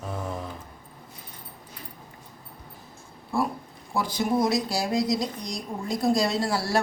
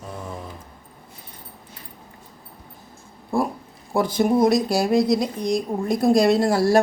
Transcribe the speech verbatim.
അപ്പോൾ കുറച്ചും കൂടി കാബേജിന് ഈ ഉള്ളിക്കും കാബേജിനും നല്ല